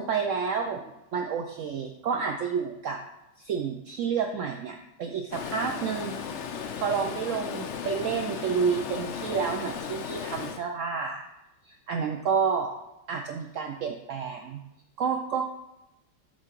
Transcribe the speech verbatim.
ไปแล้วมันโอเคก็อาจจะอยู่กับสิ่งที่เลือกใหม่เนี่ยไปอีกสักพักนึงพอลองที่ลงไปเล่นไปลุยเต็มที่แล้วเหมือนที่ที่ทำเสื้อผ้าอันนั้นก็อาจจะมีการเปลี่ยนแปลงก็ก็